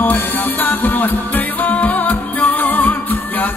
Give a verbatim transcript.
อยดาวตาคนน้อยเลยอ่อนโยนอยาก